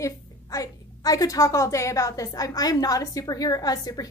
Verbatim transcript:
if I I could talk all day about this. I'm, I am not a superhero, a superhero